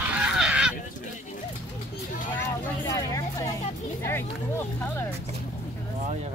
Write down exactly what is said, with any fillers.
Wow, look at that airplane. Very cool colors.